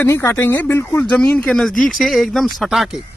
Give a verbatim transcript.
नहीं काटेंगे, बिल्कुल जमीन के नजदीक से एकदम सटा के।